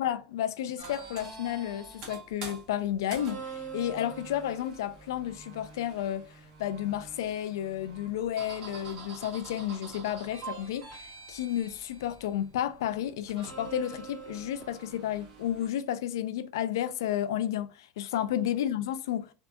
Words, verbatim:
Voilà, bah, ce que j'espère pour la finale, euh, ce soit que Paris gagne. Et alors que tu vois, par exemple, il y a plein de supporters euh, bah, de Marseille, euh, de l'O L, euh, de Saint-Étienne, je sais pas, bref, t'as compris, qui ne supporteront pas Paris et qui vont supporter l'autre équipe juste parce que c'est Paris. Ou juste parce que c'est une équipe adverse euh, en Ligue un. Et je trouve ça un peu débile dans le sens où